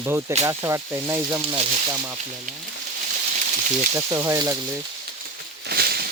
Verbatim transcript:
बहुतेक असं वाटतंय नाही जमणार हे काम आपल्याला. हे कसं व्हायला लागले